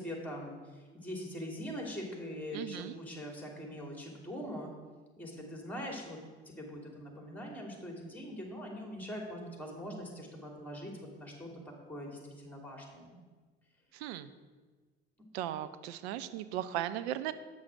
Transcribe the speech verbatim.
себе там десять резиночек и еще Мгм. куча всякой мелочи к дому, если ты знаешь, вот тебе будет это напоминанием, что эти деньги, ну, они уменьшают, может быть, возможности, чтобы отложить вот на что-то такое действительно важное. Хм. Так, ты знаешь, неплохая, наверное,